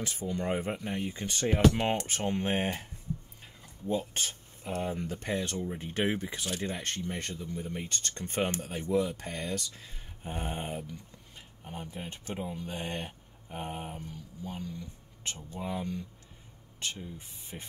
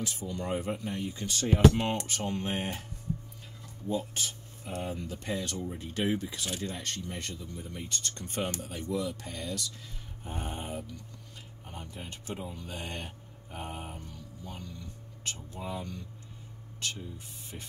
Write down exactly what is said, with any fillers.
transformer over. Now you can see I've marked on there what um, the pairs already do, because I did actually measure them with a meter to confirm that they were pairs. Um, and I'm going to put on there um, one to one, two fifty.